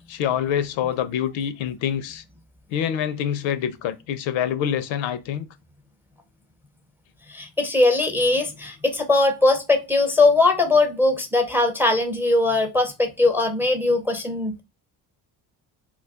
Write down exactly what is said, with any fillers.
She always saw the beauty in things, even when things were difficult. It's a valuable lesson, I think. It really is. It's about perspective. So, what about books that have challenged your perspective or made you question?